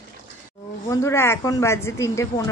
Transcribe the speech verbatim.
বন্ধুরা এখন বাজে তিনটে পনেরো